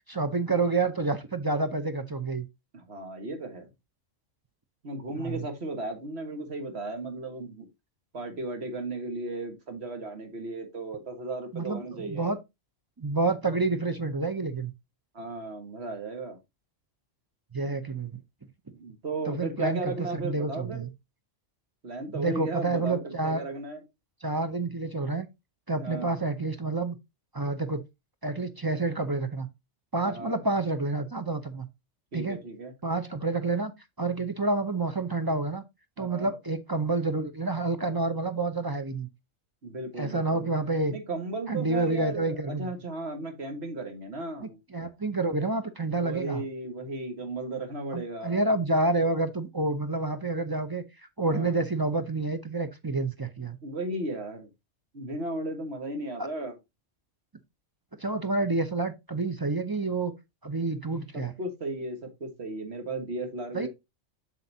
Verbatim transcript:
Shopping करोगे यार तो ज्यादा ज्यादा पैसे खर्च होंगे ही। हाँ ये तो है। मैं घूमने के हाँ हिसाब से बताया, तुमने बिल्कुल सही बताया, मतलब पार्टी वार्टी करने के लिए, सब जगह जाने के लिए तो दस हजार रुपये तो होने मतलब चाहिए। बहुत बहुत तगड़ी रिफ्रेशमेंट हो जाएगी लेकिन। हाँ मजा आ जाएगा। ये है कि नहीं। तो तो फिर फिर क्या प्लान क्या करते रखना है फिर संडे को बताओ चलते फिर। हैं। प्लान तो हो ही देखो गया, पता अब है बताओ मतलब फिर क्या क्या चार रखना है। चार दिन के लिए चल रहे हैं, तो अपने हाँ पास एटलीस्ट मतलब आ, देखो एटलीस्ट छह सेट कपड़े रखना। पांच मतलब हाँ पांच रख लेना, ज्यादा मत रखना। ठीक ठीक है। है ठीक है। पांच कपड़े रख लेना। और क्योंकि थोड़ा वहां पे मौसम ठंडा होगा ना, तो हाँ मतलब एक कंबल जरूर रख लेना, हल्का नॉर्मल, बहुत ज्यादा हैवी नहीं। बिल्कुल ऐसा ना हो बिल्कुल। कि वहां पे नहीं कंबल तो ठंडी में खैर भी गए यार, थे वही गर्मी। अच्छा अच्छा हाँ अपना कैंपिंग करेंगे ना। नहीं कैंपिंग करोगे ना वहां पे ठंडा लगेगा। वही वही कंबल तो रखना अब पड़ेगा। अरे यार अब जा रहे हो, अगर तुम ओ, मतलब वहां पे अगर जाओगे, ओढ़ने हाँ जैसी नौबत नहीं आई तो फिर एक्सपीरियंस क्या किया। वही यार, बिना ओढ़े तो मजा ही नहीं अ- आता। अच्छा वो तुम्हारा डी एस एल आर अभी सही है कि वो अभी टूट गया सब है। कुछ सही है, सब कुछ सही है, मेरे पास डी एस एल आर भी। सही।